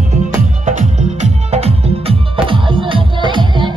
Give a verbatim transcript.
(no speech)